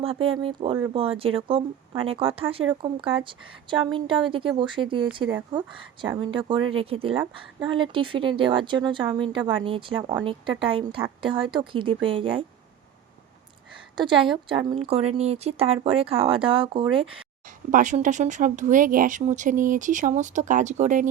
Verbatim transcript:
ভাবে আমি বলবো যেরকম মানে কথা সেরকম কাজ। চাউমিনটাও এদিকে বসিয়ে দিয়েছি, দেখো চাউমিনটা করে রেখে দিলাম, নাহলে টিফিনে দেওয়ার জন্য চাউমিনটা বানিয়েছিলাম। অনেকটা টাইম থাকতে হয় তো খিদে পেয়ে যায়, তো যাই হোক চাউমিন করে নিয়েছি। তারপরে খাওয়া দাওয়া করে বাসন টাসন সব ধুয়ে গ্যাস মুছে নিয়েছি, সমস্ত কাজ করে